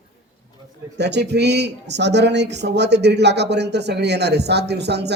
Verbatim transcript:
त्याची फी साधारण एक सव्वा ते दीड लाखापर्यंत सगळी येणार आहे. सात दिवसांचा